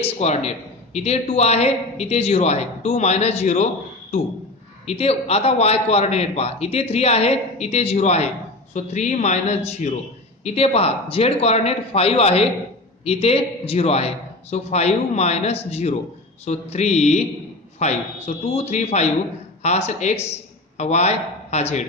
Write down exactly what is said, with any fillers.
X coordinate, इथे to आहे, इथे झिरो आहे, टू मायनस झिरो टू. इथे आता वाय कोऑर्डिनेट पहा, इथे थ्री आहे, इथे झिरो आहे, सो थ्री मायनस झिरो. इथे पहा झेड कोऑर्डिनेट फाईव्ह आहे, इथे झिरो आहे, so five minus zero, so three five. So to three five हा असेल एक्स, हा वाय, हा झेड.